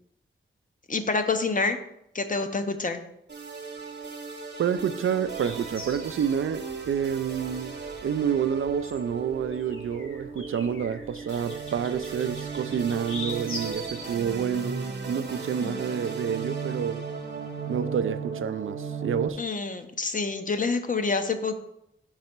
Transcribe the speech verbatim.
¿Y para cocinar, qué te gusta escuchar? Para escuchar, para escuchar, para cocinar, eh, es muy bueno la bossa nova, digo yo. Escuchamos la vez pasada Parcels cocinando y ese estuvo bueno. No escuché más de, de ellos, pero me gustaría escuchar más. ¿Y a vos? Mm, sí, yo les descubrí hace poco.